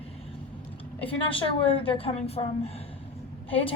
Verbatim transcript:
If you're not sure where they're coming from, pay attention.